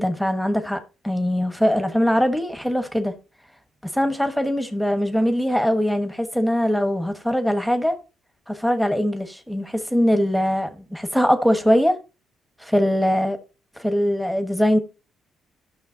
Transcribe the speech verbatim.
جدا فعلا عندك حق، يعني في الافلام العربي حلوه في كده. بس انا مش عارفه ليه مش ب... مش بميل ليها قوي، يعني بحس ان انا لو هتفرج على حاجه هتفرج على انجليش، يعني بحس ان ال... بحسها اقوى شويه في ال... في الديزاين.